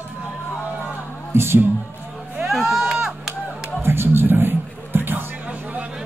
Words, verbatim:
Isim. Tak jsem zvědavý. Tak jo.